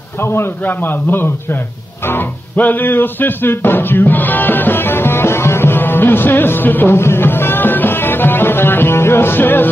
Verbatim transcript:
I want to drive my love tractor. Well, little sister, don't you? Little sister, don't you? Little sister.